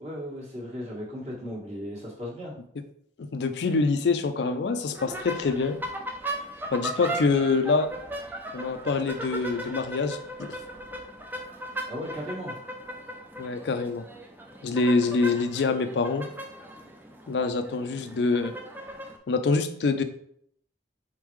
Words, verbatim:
Ouais, ouais, ouais, c'est vrai, j'avais complètement oublié. Ça se passe bien. Dep- Depuis le lycée, je suis encore à moi, ça se passe très très bien. Bah, dis-toi que là, on va parler de, de mariage. Ah ouais, carrément. Ouais, carrément. Je l'ai, je l'ai, je l'ai dit à mes parents. Là, j'attends juste de. On attend juste de